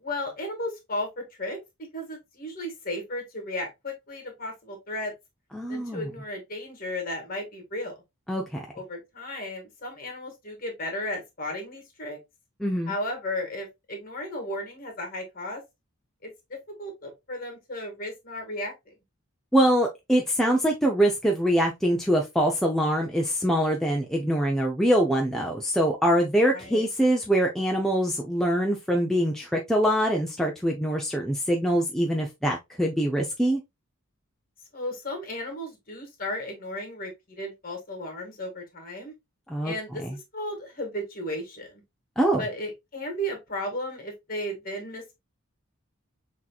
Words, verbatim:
Well, animals fall for tricks because it's usually safer to react quickly to possible threats than to Oh, ignore a danger that might be real. okay. Over time, some animals do get better at spotting these tricks. Mhm. However, if ignoring a warning has a high cost, it's difficult th- for them to risk not reacting. Well, it sounds like the risk of reacting to a false alarm is smaller than ignoring a real one, though. So, are there Right. cases where animals learn from being tricked a lot and start to ignore certain signals, even if that could be risky? So, some animals do start ignoring repeated false alarms over time, and this Okay. is called habituation. Oh, But it can be a problem if they then miss